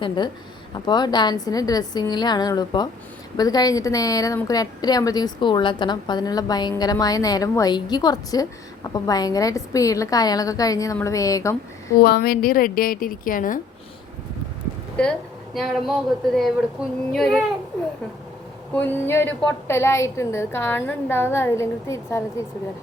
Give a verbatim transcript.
ഉണ്ട്. അപ്പോൾ ഡാൻസിന് ഡ്രസ്സിങ്ങിലാണ് നമ്മളിപ്പോൾ. അപ്പോൾ ഇത് കഴിഞ്ഞിട്ട് നേരെ നമുക്കൊരു എട്ടരയാകുമ്പോഴത്തേക്കും സ്കൂളിലെത്തണം. അപ്പോൾ അതിനുള്ള ഭയങ്കരമായ നേരം വൈകി കുറച്ച്. അപ്പോൾ ഭയങ്കരമായിട്ട് സ്പീഡിൽ കാര്യങ്ങളൊക്കെ കഴിഞ്ഞ് നമ്മൾ വേഗം പോകാൻ വേണ്ടി റെഡി ആയിട്ടിരിക്കുകയാണ്. ഇത് ഞങ്ങളുടെ മുഖത്ത് ഇവിടെ കുഞ്ഞൊരു കുഞ്ഞൊരു പൊട്ടലായിട്ടുണ്ട്. കാണുന്നുണ്ടാവുന്ന അതില്ലെങ്കിൽ തിരിച്ചാലും തിരിച്ചു വിടാം.